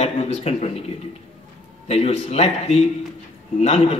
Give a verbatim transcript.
network is contraindicated. Then you will select the non-hypertensive